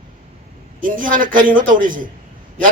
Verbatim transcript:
Hindi hanag kanino tawrisi.